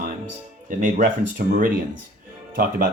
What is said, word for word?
times. It made reference to meridians. It talked about